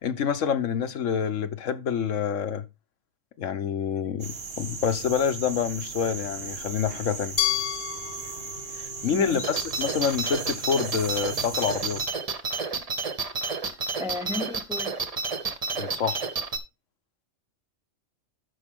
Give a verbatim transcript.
أنتِ مثلًا من الناس ال اللي بتحب ال يعني بس بلاش ده بقى مش سؤال يعني خلّينا في حاجة تانية. مين اللي ماشي. مأسِّس مثلًا شركة فورد بتاعة العربيات؟ آآ هنري فورد. آآ صح.